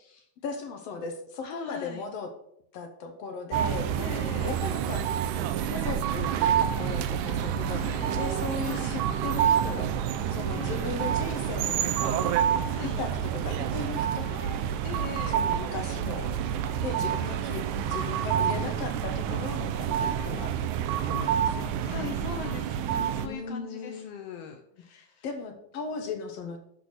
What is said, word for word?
私もそうです。そこまではい。戻ったところで、ご飯を買いに行ったそうですね、買いに行かれたところで、そういう知ってる人が、その自分の人生のあ、中であのね。いた人とかいる人、その昔の、で、自分の自分が見れなかったところを見たっていうのはあります。はい、そうなんです。ほんとそういう感じです。でも当時のその